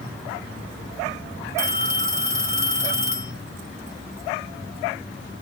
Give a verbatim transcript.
(no speech)